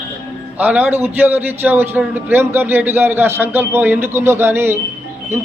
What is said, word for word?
ఆనాడు ఉద్యోగ రీత్యా వచ్చినటువంటి ప్రేమ్ కర్ రెడ్డి గారికి ఆ సంకల్పం ఎందుకుందో కానీ